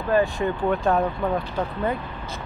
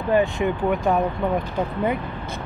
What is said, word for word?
A belső portálok maradtak meg.